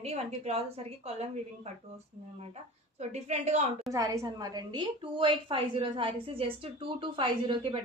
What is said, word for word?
అండి మనకి క్లాత్ వచ్చరికి కొల్లం వీవింగ్ పట్టు వస్తుంది అనమాట. సో డిఫరెంట్గా ఉంటుంది శారీస్ అనమాట అండి. Two eight five zero saris just two two five జీరోకి